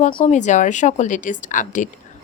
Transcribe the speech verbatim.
কমে যাওয়ার সকল লেটেস্ট আপডেট